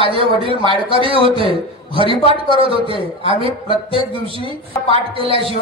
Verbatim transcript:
माझे वडील माडकरी होते, हरिपाठ करत होते. आम्ही प्रत्येक दिवशी पाठ केल्याशिवाय